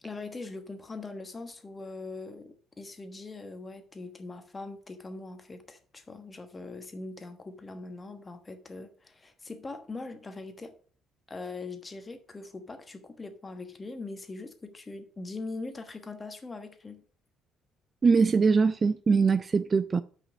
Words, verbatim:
La vérité, je le comprends dans le sens où euh, il se dit euh, ouais, t'es, t'es ma femme, t'es comme moi en fait, tu vois. Genre, euh, c'est nous, t'es un couple là maintenant. Bah, en fait, euh, c'est pas. Moi, la vérité, euh, je dirais que faut pas que tu coupes les ponts avec lui, mais c'est juste que tu diminues ta fréquentation avec lui. Mais c'est déjà fait, mais il n'accepte pas.